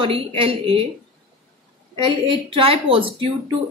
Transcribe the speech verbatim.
sorry L A L A tripositive to